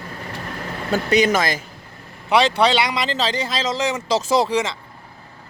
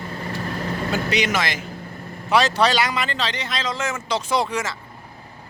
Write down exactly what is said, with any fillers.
มันปีนหน่อยถอยถอยหลังมานิดหน่อยดิให้โรลเลอร์มันตกโซ่คืนอ่ะ